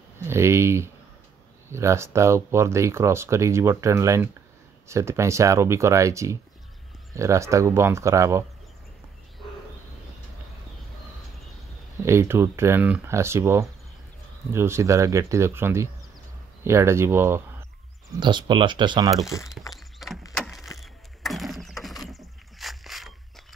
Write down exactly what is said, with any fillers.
यही रास्ता ऊपर दे क्रॉस कर जीव ट्रेन लाइन से से आरो भी कराई रास्ता को बंद कराब यू ट्रेन आसब जो सीधारा गेट देखुं इे जीव दसपल्ला स्टेशन आड़ को।